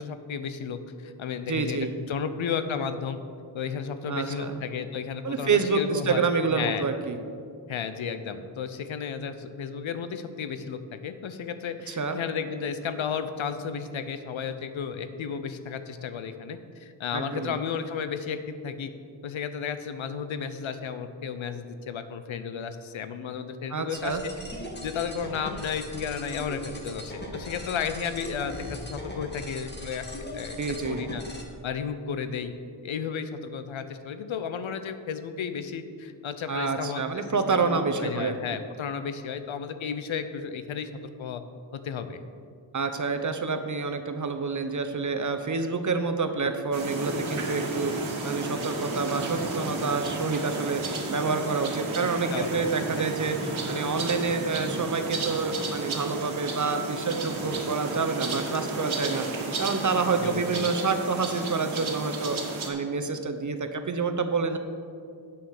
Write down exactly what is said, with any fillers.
সবথেকে বেশি লোক আমি জি, দেখেছি জি। এটা জনপ্রিয় একটা মাধ্যম। তো এখানে সবচেয়ে বেশি আচ্ছা। লোক থাকে। তো এখানে মানে প্রতারণাটা বেশি Facebook, এরকম হয় Instagram এগুলোর হ্যাঁ, মতো আরকি। হ্যাঁ, জি একদম। তো সেখানে জাস্ট Facebook এর মধ্যেই সবথেকে বেশি লোক থাকে। তো সেক্ষেত্রে আচ্ছা। এখানে দেখবেন যে স্কামটা হওয়ার চান্সও বেশি থাকে। সবাই হচ্ছে একটু অ্যাক্টিভও বেশি থাকার চেষ্টা করে এখানে। আ আমার ক্ষেত্রেও একদমই। আমিও অনেক সময় বেশি অ্যাক্টিভ থাকি। তো সেক্ষেত্রে দেখা যাচ্ছে মাঝেমধ্যেই মেসেজ আসে এমন কেউ মেসেজ দিচ্ছে বা কোন ফ্রেন্ড রিকোয়েস্ট আসতেছে। এমন মাঝেমধ্যে ফ্রেন্ড রিকোয়েস্ট আচ্ছা। আসে যে তাদের কোন নাম নাই, ঠিকানা নাই এমন একটা রিকোয়েস্ট আসে। তো সেক্ষেত্রে আগে থেকে আমি আ একটা সতর্ক হয়ে থাকি অ্যা জি, অ্যাকসেপ্ট জি। করি না বা রিমুভ করে দেই। এইভাবেই সতর্ক থাকার চেষ্টা করি। কিন্তু আমার মনে হয় যে Facebook এই বেশি হচ্ছে আপনার স্কাম আচ্ছা, হওয়ার মানে প্রতারণা সম্ভাবনা বেশি হয়। হ্যাঁ, প্রতারণা বেশি হয়। তো আমাদেরকে এই বিষয়ে একটু এখানেই সতর্ক হ হতে হবে। আচ্ছা, এটা আসলে আপনি অনেকটা ভালো বললেন যে আসলে আ Facebook এর মতো প্ল্যাটফর্ম এগুলোতে কিন্তু একটু মানে সতর্কতা বা সচেতনতার সহিত আসলে ব্যবহার করা উচিত। কারণ অনেক একদম, ক্ষেত্রে একদম। দেখা যায় যে মানে অনলাইনে অ্যা সবাইকে তো মানে ভালোভাবে বা বিশ্বাসযোগ্য করা যাবে না বা ট্রাস্ট করা যায় না। কারণ তারা হয়তো বিভিন্ন স্বার্থ হাসিল করার জন্য হয়তো মানে মেসেজটা দিয়ে থাকে। আপনি যেমনটা বললেন